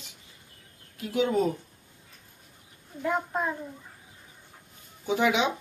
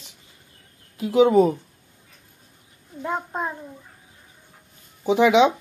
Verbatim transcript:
কি করব? ডাব পারবো। কোথায় ডাব?